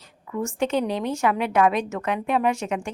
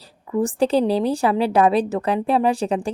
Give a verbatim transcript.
cruise থেকে নেমেই সামনে ডাবের দোকান পেয়ে আমরা সেখান থেকে